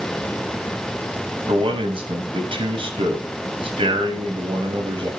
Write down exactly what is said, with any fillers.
For one instant, the two stood, staring into one another's